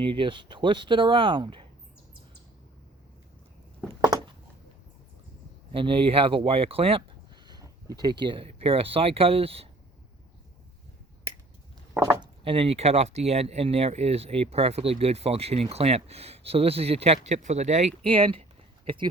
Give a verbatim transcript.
You just twist it around. And there you have a wire clamp. You take your pair of side cutters, and then you cut off the end, and there is a perfectly good functioning clamp. So this is your tech tip for the day. And if you